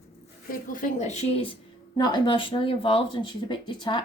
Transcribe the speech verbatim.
People think that she's not emotionally involved and she's a bit detached.